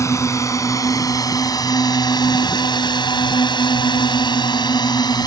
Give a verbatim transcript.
(no speech)